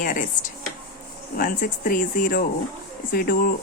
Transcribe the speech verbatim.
nearest. one six three zero, if we do